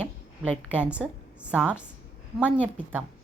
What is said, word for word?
Blood cancer, SARS, മഞ്ഞപ്പിത്തം.